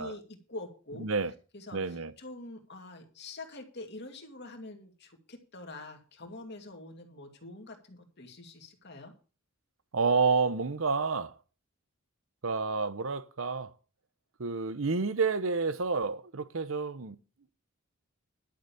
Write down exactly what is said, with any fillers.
입고 없고. 네. 그래서 네네. 좀 아 시작할 때 '이런 식으로 하면 좋겠더라.' 경험에서 오는 뭐 조언 같은 것도 있을 수 있을까요? 어 뭔가 그러니까 뭐랄까 그 일에 대해서 이렇게 좀